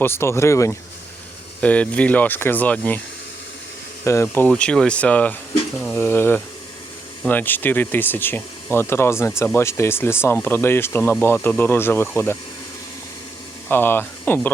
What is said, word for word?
по сто гривень, дві ляшки задні. Получилося на чотири тисячі. От різниця, бачите, якщо сам продаєш, то набагато дорожче виходить. А, ну,